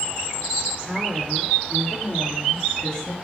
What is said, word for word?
However, in the mornings, the